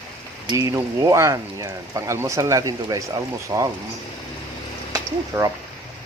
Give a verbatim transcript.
Dinuguan. Yan. Pang-almusal natin to guys. Almusal. Hmm, sarap.